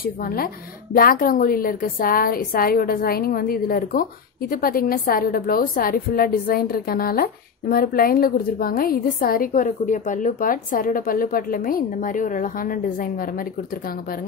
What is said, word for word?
ஷிஃபான்ல black ரங்கோலியில இருக்க sorry சாரியோட signing வந்து இதுல இருக்கும். இது பாத்தீங்கன்னா சாரியோட பிளவுஸ். சாரி ஃபுல்லா டிசைன் இருக்கனால இந்த மாதிரி பிளைன்ல கொடுத்துருப்பாங்க. இது சாரிக்கு வரக்கூடிய பல்லு பார்ட். சாரியோட பல்லு பார்ட்லயுமே இந்த மாதிரி ஒரு அழகான டிசைன் வர மாதிரி கொடுத்துருக்காங்க பாருங்க.